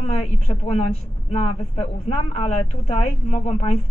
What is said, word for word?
i przepłynąć na wyspę Uznam, ale tutaj mogą Państwo